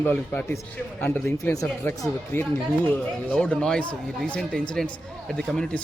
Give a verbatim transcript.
involving parties under the influence of drugs, creating a loud noise. Recent incidents at the community